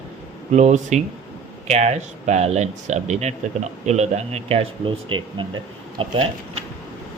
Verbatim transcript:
Closing cash balance அப்படின்னு எடுத்துக்கணும். இவ்வளோ தாங்க கேஷ் ஃப்ளோ ஸ்டேட்மெண்ட்டு. அப்போ